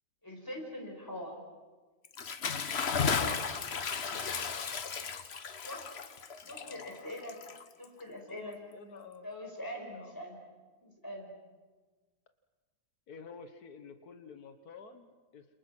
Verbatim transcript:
الفلفل الحار. شُفت الأسئلة، شُفت الأسئلة، الأسئلة آه، طب اسألني، آه. اسألني، اسألني. إيه هو الشيء اللي كل ما طال اس